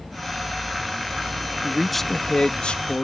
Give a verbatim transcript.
Reach the hedge or